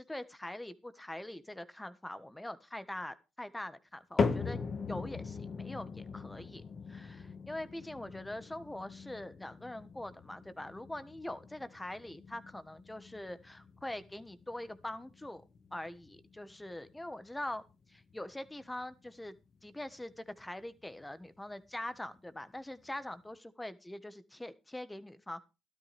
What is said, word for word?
对彩礼不彩礼这个看法，我没有太大太大的看法。我觉得有也行，没有也可以，因为毕竟我觉得生活是两个人过的嘛，对吧？如果你有这个彩礼，他可能就是会给你多一个帮助而已。就是因为我知道有些地方就是，即便是这个彩礼给了女方的家长，对吧？但是家长都是会直接就是贴贴给女方。